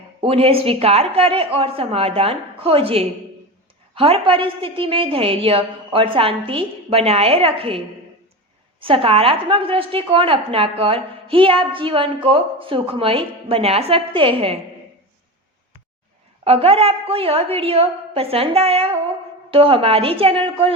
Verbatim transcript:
उन्हें स्वीकार करें और समाधान खोजें। हर परिस्थिति में धैर्य और शांति बनाए रखें। सकारात्मक दृष्टिकोण अपनाकर ही आप जीवन को सुखमय बना सकते हैं। अगर आपको यह वीडियो पसंद आया हो तो हमारी चैनल को